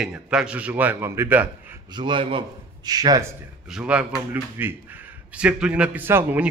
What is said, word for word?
Также желаем вам, ребят, желаем вам счастья, желаем вам любви. Все, кто не написал, но у них